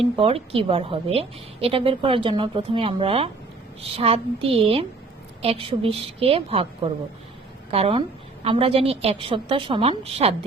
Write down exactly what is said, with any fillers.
দিন পর কী বার হবে এটা বের করার জন্য প্রথমে আমরা সাত দিয়ে একশো বিশকে ভাগ করব, কারণ আমরা জানি এক সপ্তাহ সমান সাত দিন।